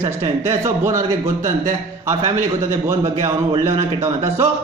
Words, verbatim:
ಅಷ್ಟೇ ಅಂತೆ. ಸೊ ಬೋನ್ ಅವ್ರಿಗೆ ಗೊತ್ತಂತೆ, ಅವ್ರ ಫ್ಯಾಮಿಲಿ ಗೊತ್ತಂತೆ ಬೋನ್ ಬಗ್ಗೆ, ಅವನು ಒಳ್ಳೆಯವನ ಕೆಟ್ಟವನಂತ. ಸೊ